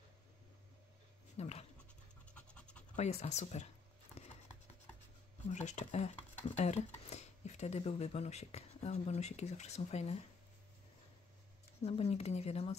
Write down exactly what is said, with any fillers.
Dobra. O, jest A, super. Może jeszcze E, R i wtedy byłby bonusik. O, bonusiki zawsze są fajne. No bo nigdy nie wiadomo,